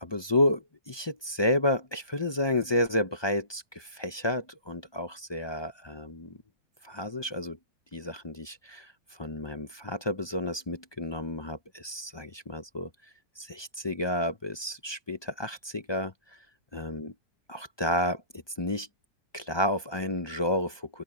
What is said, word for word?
Aber so ich jetzt selber ich würde sagen, sehr, sehr breit gefächert und auch sehr, ähm, phasisch. Also, die Sachen, die ich von meinem Vater besonders mitgenommen habe, ist, sage ich mal, so Sechziger bis späte Achtziger. Ähm, auch da jetzt nicht klar auf ein Genre fokussiert.